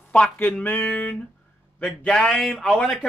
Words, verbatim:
fucking moon. The game. I want to